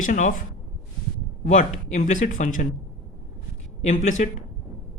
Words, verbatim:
of what? Implicit function. Implicit